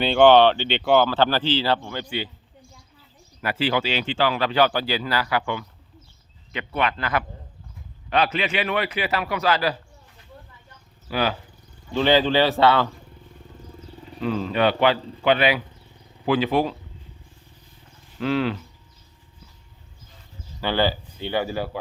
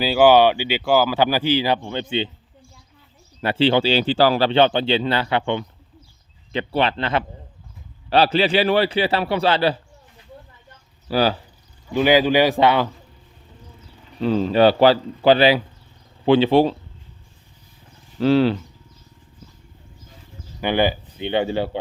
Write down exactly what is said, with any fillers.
นี่ก็เด็กๆก็มาทำหน้าที่นะครับผม เอฟ ซี หน้าที่ของตัวเองที่ต้องรับผิดชอบตอนเย็นนะครับผมเก็บกวาดนะครับเออเคลียร์เคลียร์นุ้ยเคลียร์ทำความสะอาดเด้อเออดูแลดูแลสาวอืมเออกวาดกวาดแรงฝุ่นอย่าฟุ้งอืมนั่นแหละดีแล้วดีแล้วกวาด